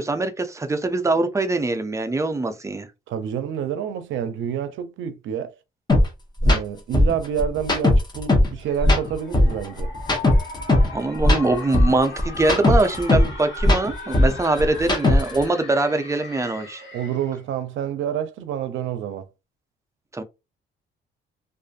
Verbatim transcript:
Amerika satıyorsa biz de Avrupa'yı deneyelim ya. Niye olmasın ya? Tabii canım, neden olmasın yani, dünya çok büyük bir yer. Ee, illa bir yerden bir açık bulup bir şeyler satabiliriz bence. Anladım oğlum, o mantıklı geldi bana. Şimdi ben bir bakayım ona. Ben sana haber ederim ya. Olmadı beraber gidelim yani o iş. Olur olur, tamam, sen bir araştır bana dön o zaman. Tamam.